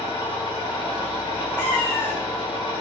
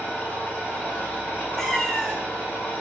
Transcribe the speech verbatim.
(no speech)